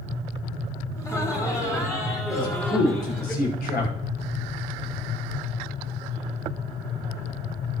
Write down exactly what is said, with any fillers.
Cool to see you travel.